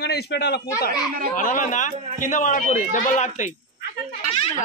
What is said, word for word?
ఇచ్చిపెట్టాల పూత కింద పడకూరి దెబ్బలు తాకుతాయి.